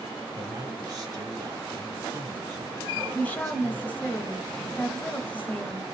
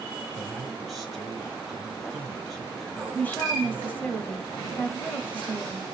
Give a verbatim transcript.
The night was still and full of music. We shall necessarily have little to say on